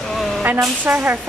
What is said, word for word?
Oh. And I'm sure her